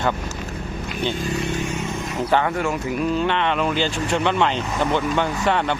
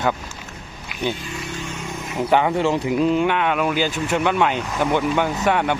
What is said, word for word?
ครับนี่หลวงตาทุดงถึงหน้าโรงเรียนชุมชนบ้านใหม่ตำบลบางซ่านอำเภอ